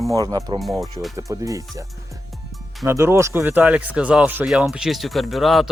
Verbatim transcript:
Можна промовчувати, подивіться. На дорожку Віталік сказав, що я вам почистю карбюратор.